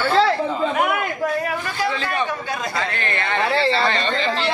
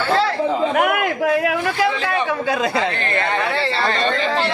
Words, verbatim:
नहीं भैया, उन्होंने क्या काम कर रहे हैं? अरे यार